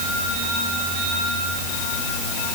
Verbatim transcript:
(no speech)